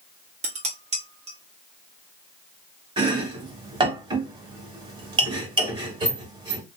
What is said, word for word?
(no speech)